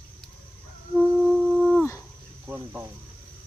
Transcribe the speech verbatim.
quân bầu